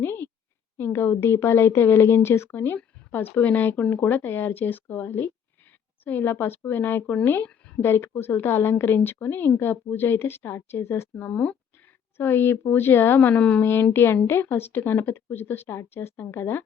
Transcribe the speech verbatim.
ఇంకా దీపాలు అయితే వెలిగించేసుకొని పసుపు వినాయకుడిని కూడా తయారు చేసుకోవాలి. సో ఇలా పసుపు వినాయకుడిని గరిక పూసలతో అలంకరించుకొని ఇంకా పూజ అయితే స్టార్ట్ చేసేస్తున్నాము. సో ఈ పూజ మనం ఏంటి అంటే ఫస్ట్ గణపతి పూజతో స్టార్ట్ చేస్తాం కదా.